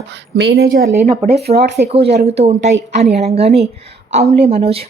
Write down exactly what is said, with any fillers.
manager లేనప్పుడే frauds ఎక్కువ జరుగుతూ ఉంటాయి అని అనగానే, అవునులే మనోజ్,